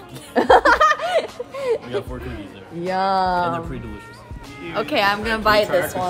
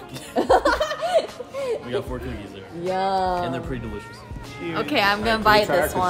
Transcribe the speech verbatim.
We got four cookies there. Yeah. And they're pretty delicious. Okay, I'm gonna buy this one.